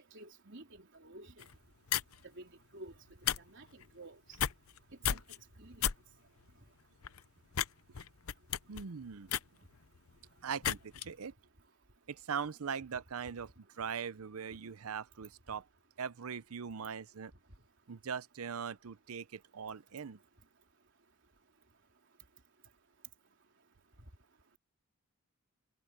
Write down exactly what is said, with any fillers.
It's meeting the ocean. The wind grows with the dramatic drops. It's an experience. Hmm, I can picture it. It sounds like the kind of drive where you have to stop every few miles uh, just uh, to take it all in.